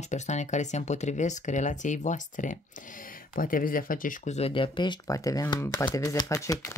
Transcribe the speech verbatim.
persoane care se împotrivesc relației voastre. Poate aveți de-a face și cu zodia pești, poate, avem, poate aveți de-a face